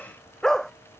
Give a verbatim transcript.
(no speech)